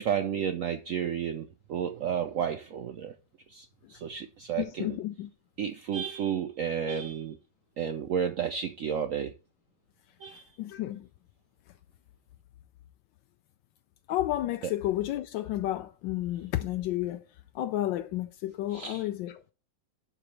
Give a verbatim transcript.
find me a Nigerian uh, wife over there, just so she so I can eat fufu and and wear dashiki all day. How about That- Mexico? We're just talking about mm, Nigeria. How about like Mexico? How is it?